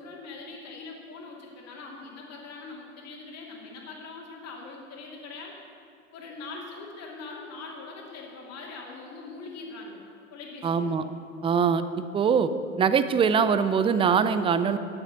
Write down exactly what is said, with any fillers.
ஒரு மேலே கையில் ஃபோன் வச்சுருக்கனால அவங்க என்ன பார்க்குறாங்கன்னு நமக்கு தெரியாது கிடையாது, நம்ம என்ன பார்க்குறாங்கன்னு சொல்லிட்டு அவங்களுக்கு தெரியாது கிடையாது. ஒரு நாலு செவுத்துல இருந்தாலும் நாலு உலகத்தில் இருக்கிற மாதிரி அவங்க வந்து மூழ்கிடுறாங்க தொலைபேசி. ஆமா. ஆ இப்போ நகைச்சுவைலாம் வரும்போது நானும் எங்க அண்ணனும்